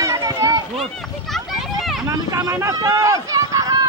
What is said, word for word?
Anamika mainaskan.